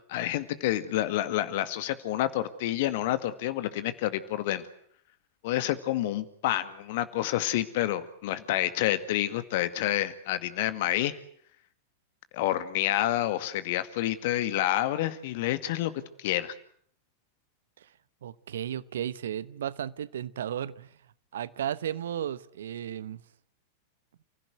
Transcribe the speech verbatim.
Hay gente que la la la la asocia con una tortilla, no una tortilla, pues la tienes que abrir por dentro. Puede ser como un pan, una cosa así, pero no está hecha de trigo, está hecha de harina de maíz, horneada o sería frita y la abres y le echas lo que tú quieras. Ok, ok, se ve bastante tentador. Acá hacemos, em,